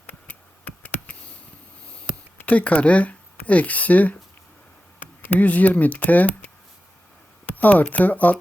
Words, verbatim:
T kare eksi yüz yirmi t artı